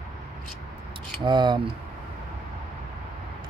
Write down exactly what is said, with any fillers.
Um,